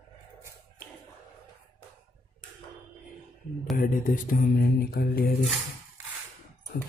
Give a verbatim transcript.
Bad दोस्तों हमने निकाल लिया। दोस्तों